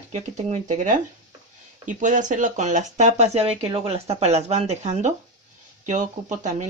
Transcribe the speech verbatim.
Yo aquí tengo integral. Y puedo hacerlo con las tapas, ya ve que luego las tapas las van dejando. Yo ocupo también